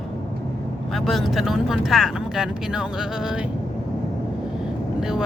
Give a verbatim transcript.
มาเบิ่งถนนหนทางน้ำกันพี่น้องเอ้ยหรือว่า